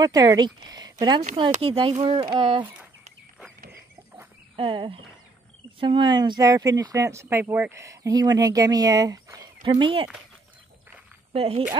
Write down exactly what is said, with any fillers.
four thirty, but I was lucky. They were, uh, uh, someone was there finishing up some paperwork, and he went ahead and gave me a permit. But he